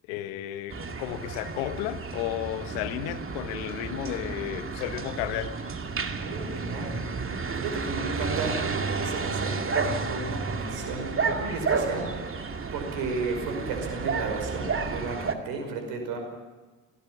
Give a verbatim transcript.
eh, como que se acopla o se alinea con el ritmo de, o sea, el ritmo cardíaco. Es especial porque fue mi canción de graduación. Yo la canté enfrente de toda